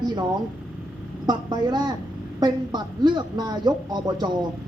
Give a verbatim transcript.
พี่น้องบัตรใบแรกเป็นบัตรเลือกนายกอบจ